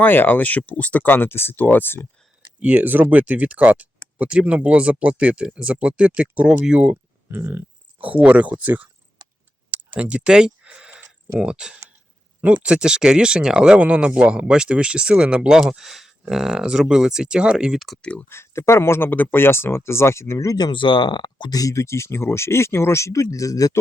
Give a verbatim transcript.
Але щоб устаканити ситуацію і зробити відкат, потрібно було заплатити. Заплатити кров'ю хворих оцих дітей. От. Ну, це тяжке рішення, але воно на благо. Бачите, вищі сили на благо е, зробили цей тягар і відкотили. Тепер можна буде пояснювати західним людям, за куди йдуть їхні гроші. І їхні гроші йдуть для, для того,